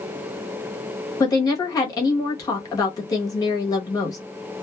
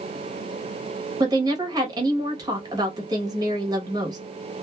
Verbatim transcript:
But they never had any more talk about the things Mary loved most.